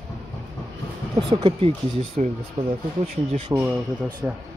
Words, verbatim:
Это все копейки здесь стоит, господа. Тут очень дешевая вот эта вся